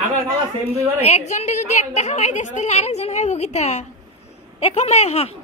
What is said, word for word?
আবার খাওয়া সেম দুইবার একজন যদি একটা খাওয়াই দেস তাহলে আরেকজন খাইবো কিতা একমে হা